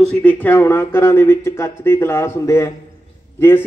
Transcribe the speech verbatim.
ਤੁਸੀਂ ਦੇਖਿਆ ਹੋਣਾ ਘਰਾਂ ਦੇ ਵਿੱਚ ਕੱਚ ਦੇ ਗਲਾਸ ਹੁੰਦੇ ਆ, ਜੇ